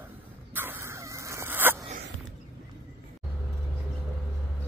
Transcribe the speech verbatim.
(no speech)